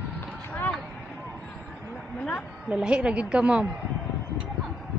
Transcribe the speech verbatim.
Lalahi ra gid ka, ma'am.